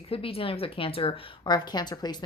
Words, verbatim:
You could be dealing with a Cancer or have Cancer placement